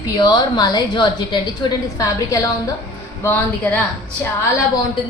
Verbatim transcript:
Pure malai georgette అండి. చూడండి fabric ఎలా ఉందో, బాగుంది కదా, చాలా బాగుంటుంది.